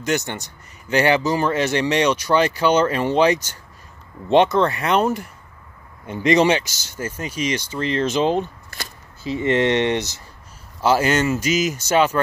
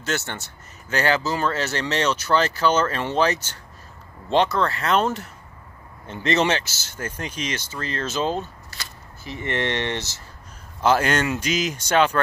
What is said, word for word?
distance. They have Boomer as a male tricolor and white Walker Hound and Beagle mix. They think he is three years old. He is uh, in D South right